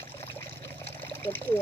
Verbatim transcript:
เก็บ